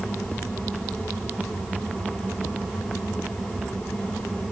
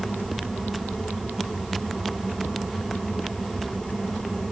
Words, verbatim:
(no speech)